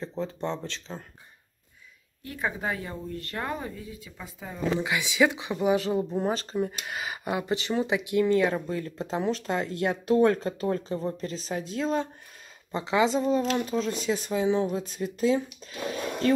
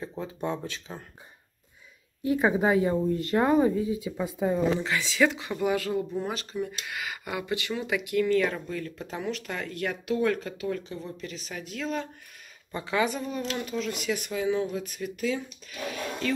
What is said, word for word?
Так вот, бабочка. И когда я уезжала, видите, поставила на газетку, обложила бумажками. Почему такие меры были? Потому что я только-только его пересадила. Показывала вам тоже все свои новые цветы. И